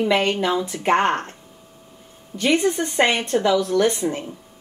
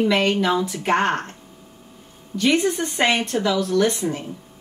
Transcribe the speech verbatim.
made known to God. Jesus is saying to those listening,